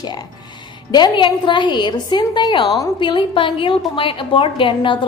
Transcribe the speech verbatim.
Dan yang terakhir, Shin Tae-yong pilih panggil pemain abort dan neutral